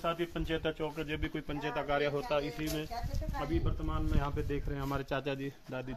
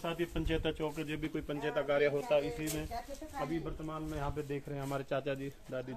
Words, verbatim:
साथ ही पंचायत चौक जब भी कोई पंचायत कार्य होता है इसी में अभी वर्तमान में यहाँ पे देख रहे हैं हमारे चाचा जी दादी